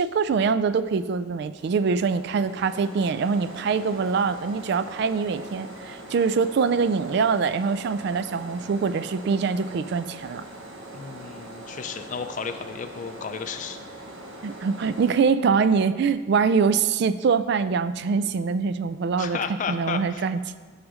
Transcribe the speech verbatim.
各种样的都可以做自媒体。就比如说你开个咖啡店，然后你拍一个 vlog， 你只要拍你每天就是说做那个饮料的，然后上传到小红书或者是 B 站就可以赚钱了。嗯，确实，那我考虑考虑，要不搞一个试试。你可以搞你玩游戏、做饭、养成型的那种 vlog， 看看能不能赚钱。